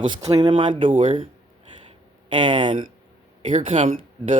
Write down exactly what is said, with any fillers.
was cleaning my door, and here come the